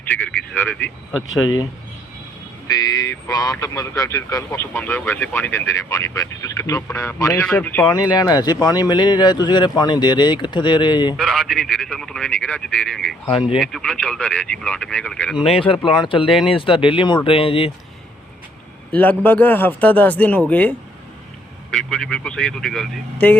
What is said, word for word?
ਜ਼ਿਕਰ ਕੀਤੀ ਸਰ ਇਹਦੀ। ਅੱਛਾ ਜੀ। ਤੇ ਪਲਾਂਟ ਮਤਲਬ ਕੱਲ ਕੱਲ ਪਰਸੋਂ ਬੰਦ ਹੋਇਆ, ਵੈਸੇ ਪਾਣੀ ਦਿੰਦੇ ਰਹੇ ਪਾਣੀ ਪੈ ਤੁਸੀਂ ਕਿੱਥੋਂ ਆਪਣਾ ਪਾਣੀ ਲੈਣਾ? ਸਰ ਪਾਣੀ ਲੈਣ ਆਇਆ ਸੀ, ਪਾਣੀ ਮਿਲ ਹੀ ਨਹੀਂ ਰਿਹਾ। ਤੁਸੀਂ ਕਹਿੰਦੇ ਪਾਣੀ ਦੇ ਰਹੇ, ਕਿੱਥੇ ਦੇ ਰਹੇ ਜੀ? ਸਰ ਅੱਜ ਨਹੀਂ ਦੇ ਰਹੇ ਸਰ, ਮੈਂ ਤੁਹਾਨੂੰ ਇਹ ਨਹੀਂ ਕਹਿ ਰਿਹਾ ਅੱਜ ਦੇ ਰਹੇ ਹਾਂਗੇ। ਹਾਂਜੀ ਇਹ ਤੋਂ ਪਹਿਲਾਂ ਚੱਲਦਾ ਰਿਹਾ ਜੀ ਪਲਾਂਟ, ਮੈਂ ਇਹ ਗੱਲ ਕਹਿ ਰਿਹਾ। ਨਹੀਂ ਸਰ ਪਲਾਂਟ ਚੱਲਦੇ ਨਹੀਂ, ਇਸ ਤਾਂ ਡੇਲੀ ਮੁੜ ਰਹੇ ਹਾਂ ਜੀ। ਲਗਭਗ ਹਫਤਾ ਦਸ ਦਿਨ ਹੋ ਗਏ। ਬਿਲਕੁਲ ਜੀ ਬਿਲਕੁਲ ਸਹੀ ਹੈ ਤੁਹਾਡੀ ਗੱਲ ਜੀ। ਤੇ